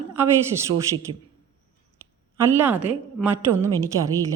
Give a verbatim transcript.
അവയെ ശുശ്രൂഷിക്കും. അല്ലാതെ മറ്റൊന്നും എനിക്കറിയില്ല.